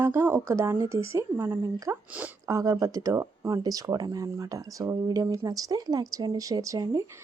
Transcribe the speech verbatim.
అలాగా ఒకదాన్ని తీసి మనం ఇంకా అగరబత్తితో అంటించుకోవడమే అనమాట. సో ఈ వీడియో మీకు నచ్చితే లైక్ చేయండి, షేర్ చేయండి.